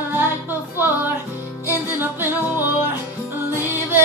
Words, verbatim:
like before, ending up in a war.